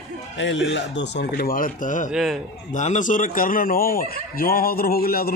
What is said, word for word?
ಇಲ್ಲ ದೋಸ್ತ ಒಂದ್ ಕಡೆ ಬಾಳತ್ತ ದಾನಸೂರ ಕರ್ಣನು ಜೀವ ಹೋದ್ರ ಹೋಗ್ಲಿ ಅದ್ರ